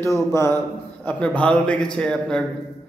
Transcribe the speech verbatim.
তো আপনার ভালো লেগেছে, আপনার